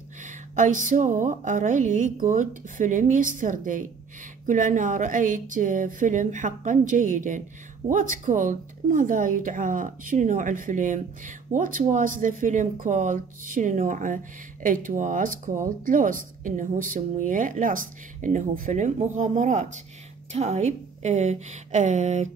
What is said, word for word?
I saw a really good film yesterday. قل أنا رأيت فيلم حقا جيدا. What called؟ ماذا يدعى؟ شنو نوع الفيلم؟ What was the film called؟ شنو نوعه؟ It was called Lost. إنه سمي Lost. إنه فيلم مغامرات. Type uh, uh,